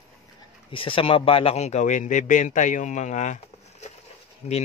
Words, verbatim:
Isa sa mga bala kong gawin, bebenta yung mga hindi